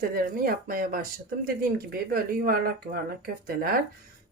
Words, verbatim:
köftelerimi yapmaya başladım. Dediğim gibi böyle yuvarlak yuvarlak köfteler